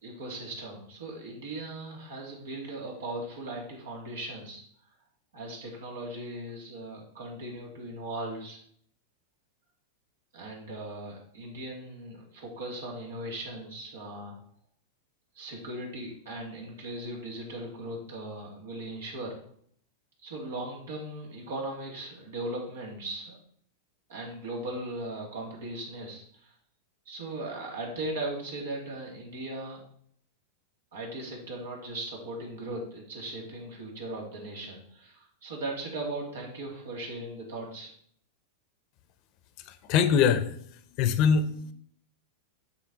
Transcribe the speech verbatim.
ecosystem. So India has built a powerful I T foundations as technologies uh, continue to evolve, and uh, Indian focus on innovations, uh, security, and inclusive digital growth uh, will ensure so long-term economics developments and global uh, competitiveness. So uh, at the end, I would say that uh, India I T sector not just supporting growth, it's a shaping future of the nation. So that's it about. Thank you for sharing the thoughts. Thank you, yeah. It's been